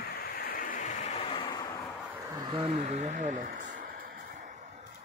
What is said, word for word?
दामी دیگه حالت